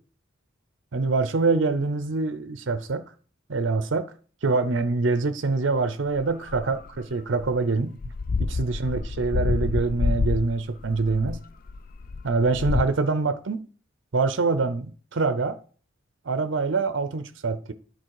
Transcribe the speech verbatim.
Hani Varşova'ya geldiğinizi şey yapsak, ele alsak ki va- yani gelecekseniz ya Varşova ya da Kraka, şey, Krakow'a gelin. İkisi dışındaki şehirler öyle görmeye, gezmeye çok bence değmez. Ha, ben şimdi haritadan baktım. Varşova'dan Prag'a arabayla altı buçuk saat diyor.